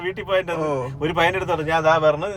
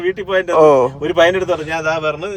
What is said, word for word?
വീട്ടിൽ പോയിട്ട് ഒരു പൈൻ എടുത്തോട്ടെ ഞാൻ അതാ പറഞ്ഞു